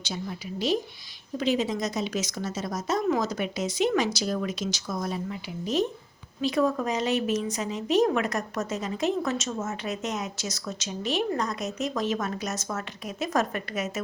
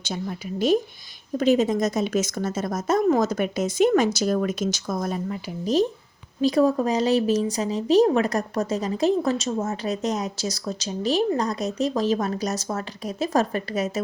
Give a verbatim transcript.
అనమాట అండి. ఇప్పుడు ఈ విధంగా కలిపేసుకున్న తర్వాత మూత పెట్టేసి మంచిగా ఉడికించుకోవాలన్నమాట అండి. మీకు ఒకవేళ ఈ బీన్స్ అనేవి ఉడకకపోతే కనుక ఇంకొంచెం వాటర్ అయితే యాడ్ చేసుకోవచ్చండి. నాకైతే ఈ వన్ గ్లాస్ వాటర్కి అయితే పర్ఫెక్ట్గా అయితే